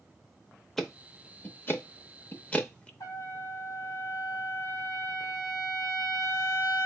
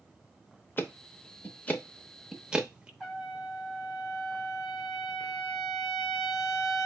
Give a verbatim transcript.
(no speech)